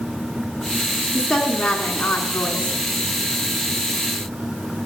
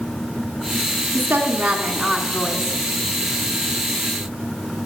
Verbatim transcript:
He spoke in rather an odd voice.